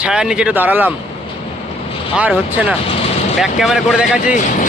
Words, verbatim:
ছায়ার নিচে একটু দাঁড়ালাম, আর হচ্ছে না। ব্যাক ক্যামেরা করে দেখাচ্ছি।